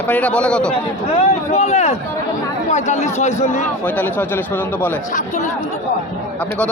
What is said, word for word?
ব্যাপারীরা বলে কত? পঁয়তাল্লিশ ছয়চল্লিশ পঁয়তাল্লিশ ছয়চল্লিশ পর্যন্ত বলে। আপনি কত